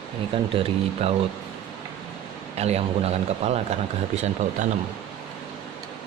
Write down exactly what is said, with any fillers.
Ini kan dari baut L yang menggunakan kepala karena kehabisan baut tanam.